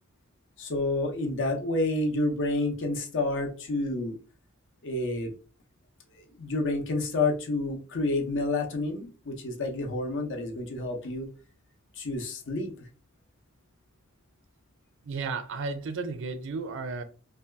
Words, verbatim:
So in that way, your brain can start to uh, your brain can start to create melatonin, which is like the hormone that is going to help you to sleep. Yeah, I totally get you. Uh,